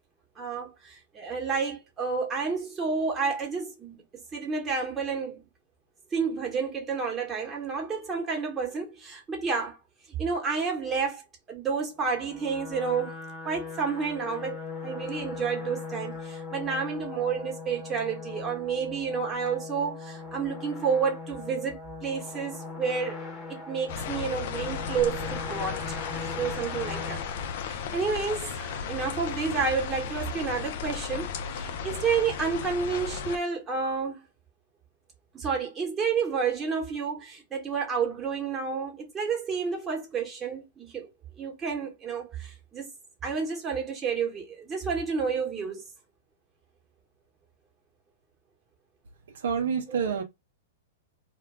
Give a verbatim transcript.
uh, uh, like uh, I'm so I, I just sit in a temple and sing bhajan kirtan all the time. I'm not that some kind of person, but yeah, you know, I have left those party things, you know, quite somewhere now, but I really enjoyed those time. But now I'm into more into spirituality, or maybe, you know, I also I'm looking forward to visit places where it makes me, you know, bring close to God, so something like that. Anyways, enough of this. I would like to ask you another question. Is there any unconventional, uh, sorry, is there any version of you that you are outgrowing now? It's like the same, the first question. You, you can, you know, just, I was just wanted to share your, view- just wanted to know your views. It's always the